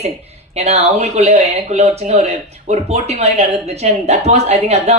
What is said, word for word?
ஏன்னா அவங்களுக்குள்ள எனக்குள்ள ஒரு சின்ன ஒரு ஒரு போட்டி மாதிரி நடந்துச்சு. And that was I think அதான்